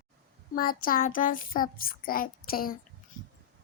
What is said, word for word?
మా channel subscribe చేయండి.